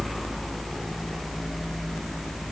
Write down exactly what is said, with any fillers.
(no speech)